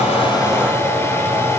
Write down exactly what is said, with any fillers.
(no speech)